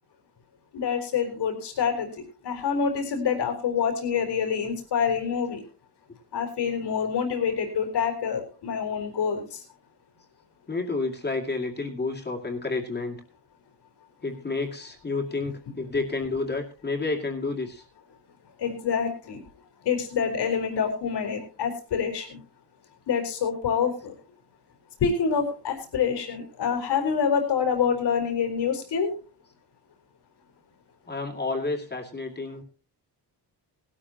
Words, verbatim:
That's a good strategy. I have noticed that after watching a really inspiring movie, I feel more motivated to tackle my own goals. Me too, it's like a little boost of encouragement. It makes you think if they can do that, maybe I can do this. Exactly. It's that element of human aspiration that's so powerful. Speaking of aspiration, uh, have you ever thought about learning a new skill? I am always fascinating